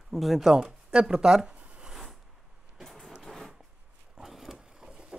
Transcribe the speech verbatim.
Vamos então apertar.